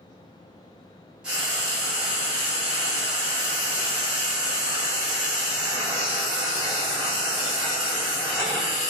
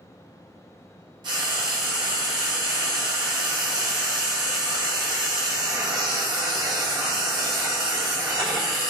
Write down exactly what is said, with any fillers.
(no speech)